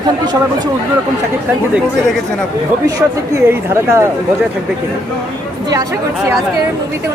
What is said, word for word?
এখন কি সবাই বলছে অন্যরকম শাকিব খানকে দেখছেন আপনি, ভবিষ্যতে কি এই ধারাটা বজায় থাকবে কিনা? জি আশা করছি আজকের মুভিতে